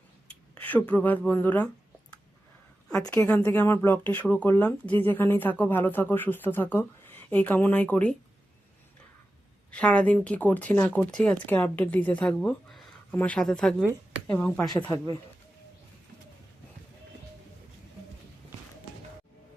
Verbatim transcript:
সুপ্রভাত বন্ধুরা, আজকে এখান থেকে আমার ব্লগটি শুরু করলাম। যে যেখানেই থাকো ভালো থাকো, সুস্থ থাকো, এই কামনাই করি। সারাদিন কি করছি না করছি আজকে আপডেট দিতে থাকবো, আমার সাথে থাকবে এবং পাশে থাকবে।